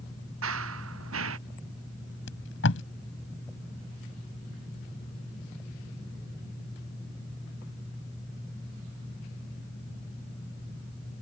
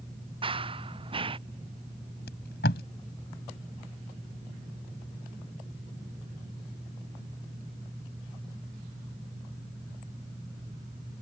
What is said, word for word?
(no speech)